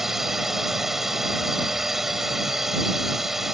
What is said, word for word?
(no speech)